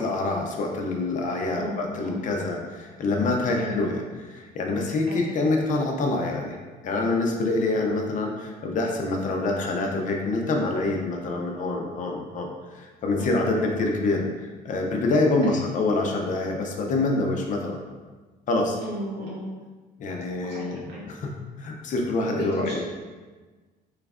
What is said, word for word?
الآراء وقت الأعياد وقت الكذا، اللمات هاي حلوة يعني، بس هي كيف كأنك طالعة طلعة يعني. يعني أنا بالنسبة لي يعني مثلا بدي أحسن مثلا أولاد خالاتي وهيك بنهتم على العيد مثلا من هون من هون من هون، فبنصير عددنا كتير كبير. آه، بالبداية بنبسط أول عشر دقايق بس بعدين بندوش مثلا خلص إمم، إمم. يعني. بصير كل واحد له رأيه.